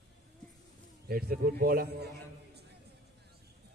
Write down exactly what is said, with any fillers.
It's a good bowler.